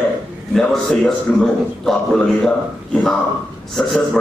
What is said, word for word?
never say yes to know, तो आपको लगेगा कि हाँ सक्सेस